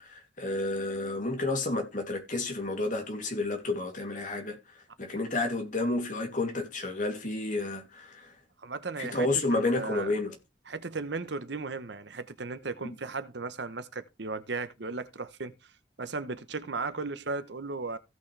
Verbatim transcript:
آه، ممكن اصلا ما ما تركزش في الموضوع ده، هتقوم تسيب اللابتوب او تعمل اي حاجه، لكن انت قاعد قدامه في اي كونتاكت شغال في آه، عامة في هي حتة تواصل ما بينك وما ال بينه. حتة المنتور دي مهمة، يعني حتة إن أنت يكون في حد مثلا ماسكك بيوجهك بيقول لك تروح فين، مثلا بتتشيك معاه كل شوية تقول له